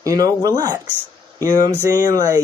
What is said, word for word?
you know, relax. You know what I'm saying? Like,